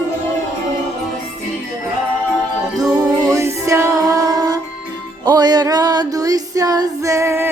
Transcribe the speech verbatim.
Радуйся, ой, радуйся, земле.